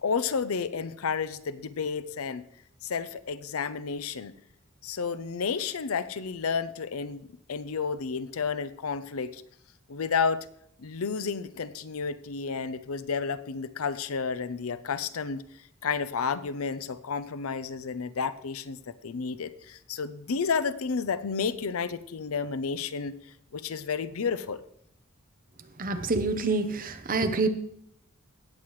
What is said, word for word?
Also, they encourage the debates and self examination. So, nations actually learn to en- endure the internal conflict without losing the continuity, and it was developing the culture and the accustomed kind of arguments or compromises and adaptations that they needed. So, these are the things that make United Kingdom a nation which is very beautiful. Absolutely, I agree